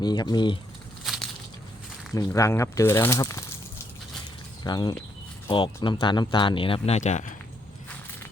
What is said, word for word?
มีครับมีหนึ่งรังครับเจอแล้วนะครับรังออกน้ำตาลน้ำตาลเนี่ยครับน่าจะ